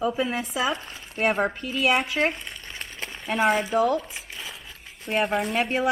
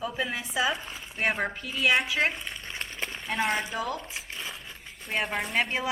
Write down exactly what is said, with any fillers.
Open this up. We have our pediatric and our adult. We have our nebulizer.